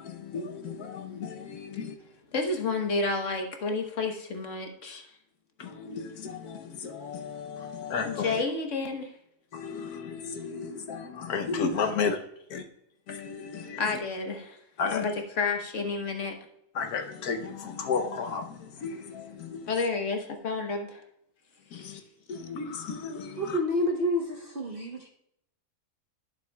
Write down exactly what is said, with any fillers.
This is one dude I like, but he plays too much. Right. Jaden. Are you took my middle? I did. I I'm about to crash any minute. I got to take you from twelve o'clock. Oh, there he is. I found him. Oh, in the name of Jesus. Oh, name of Jesus.